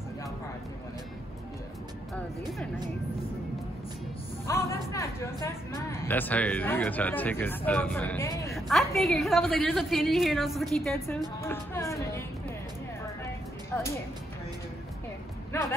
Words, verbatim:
So y'all probably take one every yeah. Oh, these are nice. Oh, that's not yours. That's mine. That's hers. You gotta try to take her stuff, man. I figured because I was like, there's a pin in here, and I was supposed to keep that too. Oh, here. Here. No,